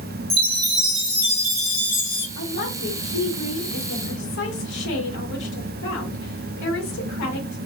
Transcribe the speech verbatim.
Unlucky, pea green is the precise shade on which to frown. Aristocratic